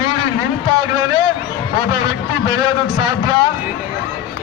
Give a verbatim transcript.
ನಿಂತಾಗ್ಲೇ ಒಬ್ಬ ವ್ಯಕ್ತಿ ಬೆಳೆಯೋದಕ್ಕೆ ಸಾಧ್ಯ.